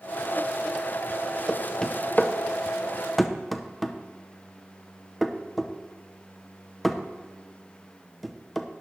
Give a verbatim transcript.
(no speech)